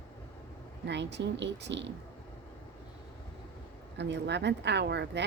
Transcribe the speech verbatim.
nineteen eighteen. On the eleventh hour of that